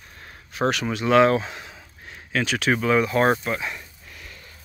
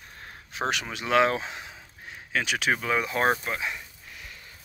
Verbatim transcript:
First one was low, inch or two below the heart, but